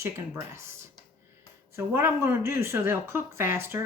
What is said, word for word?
chicken breast. So what I'm going to do so they'll cook faster